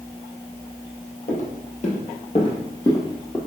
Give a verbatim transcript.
(no speech)